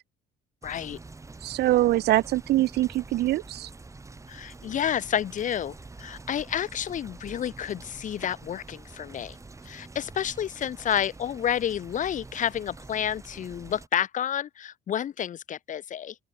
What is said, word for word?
Right. So, is that something you think you could use? Yes, I do. I actually really could see that working for me, especially since I already like having a plan to look back on when things get busy.